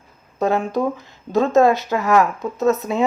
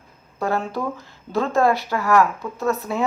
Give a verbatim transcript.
परंतु धृतराष्ट्र हा पुत्रस्नेह